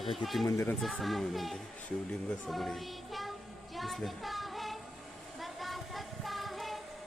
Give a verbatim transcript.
आता किती मंदिरांचा समूह आहे म्हणजे शिवलिंग सगळे दिसले.